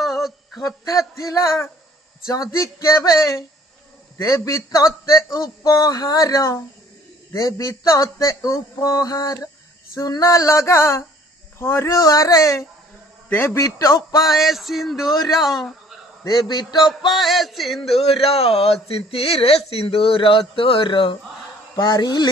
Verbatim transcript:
कथा थिला जदि केबे देवी तोते उपहार देवी तोते उपहार सुना लगा फरुआरे देवी टोपाए सिंदूर देवी टोपाए सिंदूर सिंथिरे सिंदूर तोर पारिली।